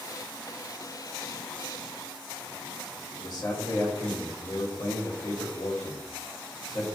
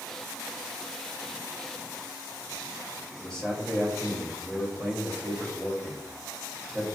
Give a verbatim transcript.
It was Saturday afternoon. They were playing their favorite war game.